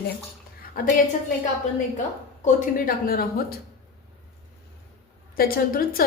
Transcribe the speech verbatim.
आता याच्यात नाही का आपण नाही का कोथिंबीर टाकणार आहोत, त्याच्यानंतर